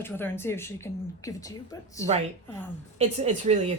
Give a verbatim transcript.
with her and see if she can give it to you, but right. Um, it's it's really a